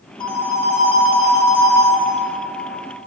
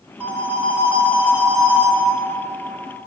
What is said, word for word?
(no speech)